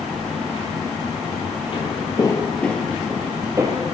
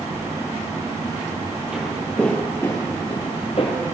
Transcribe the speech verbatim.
(no speech)